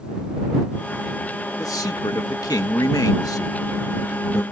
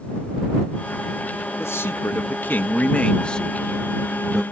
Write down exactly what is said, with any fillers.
The secret of the king remains.